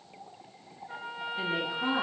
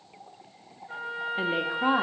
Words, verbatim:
And they cried.